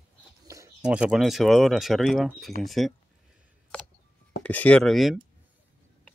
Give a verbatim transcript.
Vamos a poner el cebador hacia arriba, fíjense, que cierre bien.